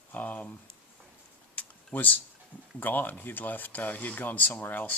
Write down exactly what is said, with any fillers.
um, was gone. He'd left. Uh, he had gone somewhere else.